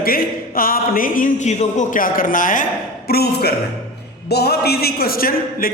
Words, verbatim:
कि आपने इन चीज़ों को क्या करना है, प्रूव करना है। बहुत इजी क्वेश्चन, लेकिन